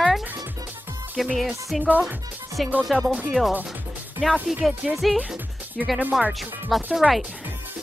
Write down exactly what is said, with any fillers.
Give me a single, single, double heel. Now if you get dizzy, you're gonna march left to right.